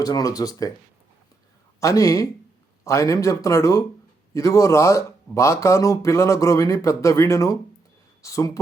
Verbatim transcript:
వచనంలో చూస్తే అని ఆయన ఏం చెప్తున్నాడు, ఇదిగో రా బాకాను పిల్లన గ్రోవిని పెద్ద వీణను సుంపు